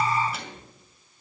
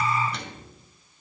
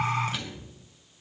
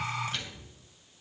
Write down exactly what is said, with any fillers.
(no speech)